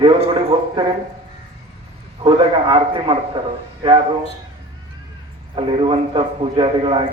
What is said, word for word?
ದೇವ್ರ ಗುಡಿಗೆ ಹೋಗ್ತಾರೆ, ಹೋದಾಗ ಆರತಿ ಮಾಡ್ತಾರ. ಯಾರು ಅಲ್ಲಿರುವಂತ ಪೂಜಾರಿಗಳಾಗಿ